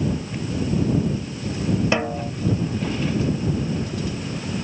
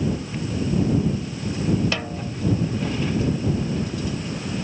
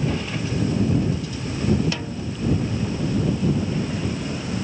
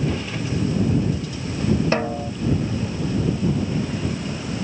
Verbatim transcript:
(no speech)